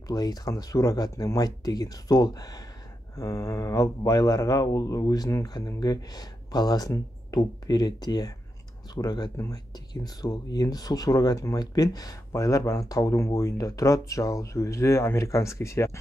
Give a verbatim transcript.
былай айтканда суррогатный мать деген сол. Ал байларга ол өзүнүн кәдимги баласын туып берет. Иә, суррогатный мать деген сол. Енді сол суррогатный матьпен байлар бана таудың бойында турат, жалғыз өзі, американский сияқты.